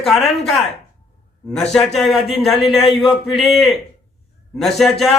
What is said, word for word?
कारण काय? नशाच्या व्याधीन झालेली आहे युवक पिढी. नशाच्या